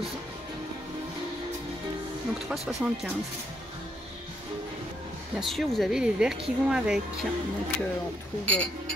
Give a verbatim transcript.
Donc trois euros soixante-quinze. Bien sûr, vous avez les verres qui vont avec. Donc euh, on retrouve